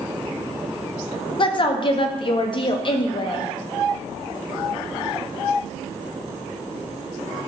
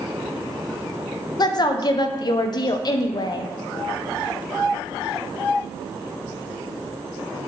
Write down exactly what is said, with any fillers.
Let's all give up the ordeal anyway.